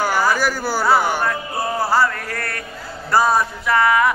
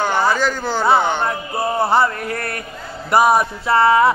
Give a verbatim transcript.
हरि हरि बोल।